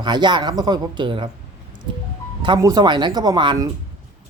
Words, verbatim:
หายากครับไม่ค่อยพบเจอครับทำบุญสมัยนั้นก็ประมาณ